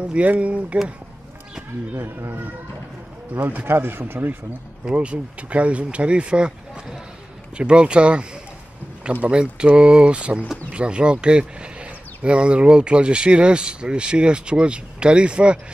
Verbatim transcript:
The end, yeah, uh, the road to Cadiz from Tarifa, no? The road to Cadiz from Tarifa, Gibraltar, Campamento, San, San Roque, then on the road to Algeciras, Algeciras towards Tarifa.